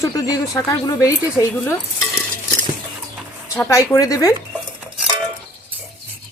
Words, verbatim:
ছোট যে শাখাগুলো বেরিয়েছে সেইগুলো ছাঁটাই করে দেবেন।